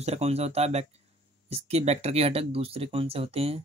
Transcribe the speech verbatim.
दूसरा कौन सा होता है बैक इसके वेक्टर के घटक दूसरे कौन से होते हैं